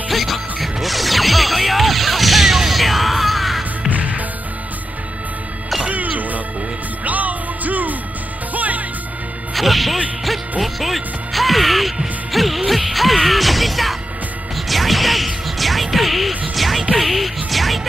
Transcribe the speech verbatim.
遅い